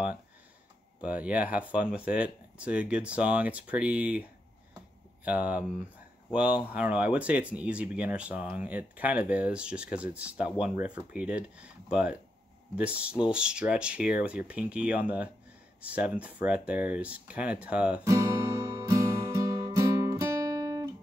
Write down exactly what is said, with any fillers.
But yeah, have fun with it. It's a good song. It's pretty, um, well, I don't know. I would say it's an easy beginner song. It kind of is, just because it's that one riff repeated. But this little stretch here with your pinky on the seventh fret there is kind of tough.